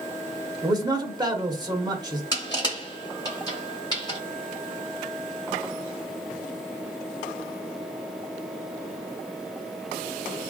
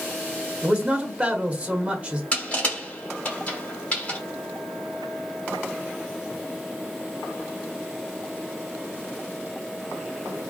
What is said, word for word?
It was not a battle so much as...